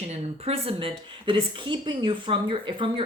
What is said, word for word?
and imprisonment that is keeping you from your from your